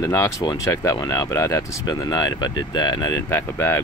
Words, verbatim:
to Knoxville and check that one out, but I'd have to spend the night if I did that, and I didn't pack a bag.